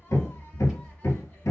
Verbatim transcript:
(no speech)